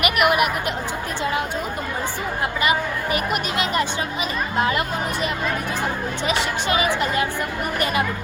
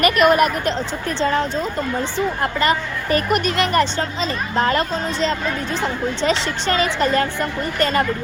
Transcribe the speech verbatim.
તમને કેવો લાગ્યો તે અચૂકથી જણાવજો. તો મળશું આપણા ટેકો દિવ્યાંગ આશ્રમ અને બાળકોનું જે આપણું બીજું સંકુલ છે શિક્ષણ કલ્યાણ સંકુલ તેના વિડીયો.